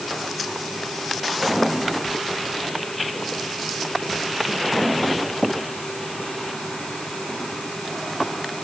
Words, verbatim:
(no speech)